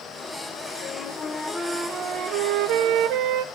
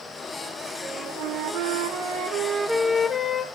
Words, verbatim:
(no speech)